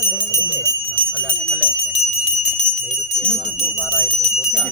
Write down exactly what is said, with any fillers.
ಅಲ್ಲೇ ಅಲ್ಲೇ ನೈಋತ್ಯ ಬಾರ ಇರಬೇಕು ಅಂತ